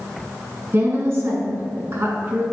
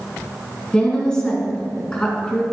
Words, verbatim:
Then of a sudden, the cock crew